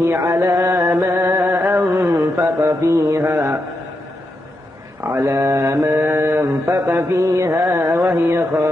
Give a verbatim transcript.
على ما أنفق فيها على ما أنفق فيها وهي